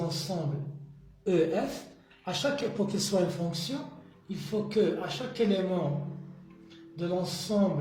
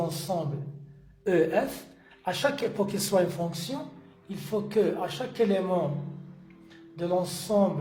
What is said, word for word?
ensemble E F, à chaque, pour qu'il soit une fonction, il faut que à chaque élément de l'ensemble